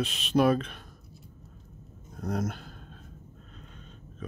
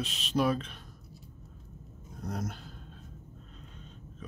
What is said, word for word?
snug, and then